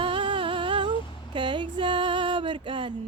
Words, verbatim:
ከእግዚአብሔር ቃል